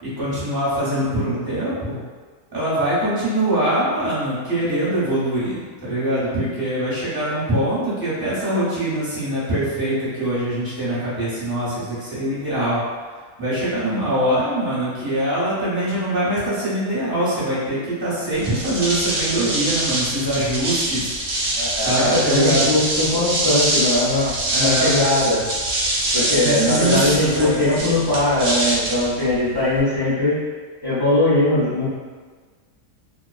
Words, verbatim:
e continuar fazendo por um tempo, ela vai continuar, mano, querendo evoluir, tá ligado? Porque vai chegar num ponto que até essa rotina, assim, né, perfeita que hoje a gente tem na cabeça, nossa, isso aqui seria ideal. Vai chegar numa hora, mano, que ela também já não vai mais estar sendo ideal. Você vai ter que estar sempre fazendo essa melhoria, mano, esses ajustes. É, tá ligado? Muito constante, né? Na pegada. Porque, na verdade, o tempo não para, né? Então, assim, ele tá indo sempre evoluindo.